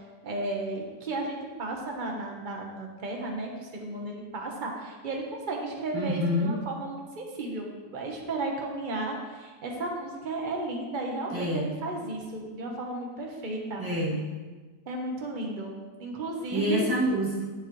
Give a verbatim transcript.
é, que a gente passa na, na, na, na Terra, né? Que o ser humano ele passa, e ele consegue escrever isso de uma Uhum. forma muito sensível. Vai esperar e caminhar. Essa música é linda e realmente ele É, faz isso de uma forma muito perfeita. é. É muito lindo. E Inclusive, essa música.